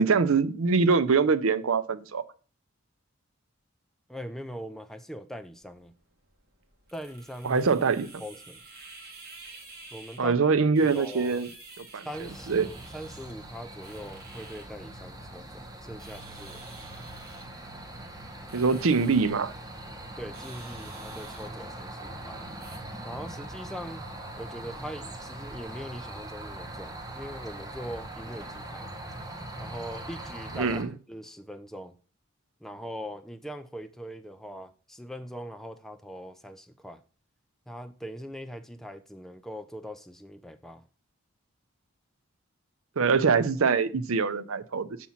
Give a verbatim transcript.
你这样子利润不用被别人瓜分走。哎，没有没有，我们还是有代理商啊，代理商、哦、还是有代理商。我们哦，你说音乐那些有版权之类，三十五趴左右会被代理商抽走，剩下是你说净利嘛？对，净利它被抽走三十五趴，然后实际上我觉得它其实也没有你想象中那么赚，因为我们做音乐机台，然后一局大概是十分钟。嗯，然后你这样回推的话，十分钟，然后他投三十块，他等于是那一台机台只能够做到时薪一百八。对，而且还是在一直有人来投的情